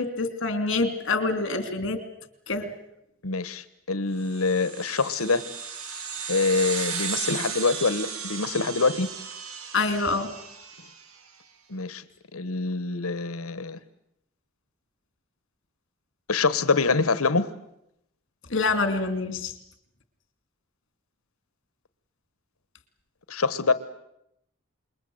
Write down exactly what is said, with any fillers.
التسعينات أول الألفينات كده. ماشي. ال- الشخص ده آه، بيمثل لحد دلوقتي ولا لأ؟ بيمثل لحد دلوقتي؟ أيوة اه ماشي. ال- الشخص ده بيغني في أفلامه؟ لا ما بيغنيش. الشخص ده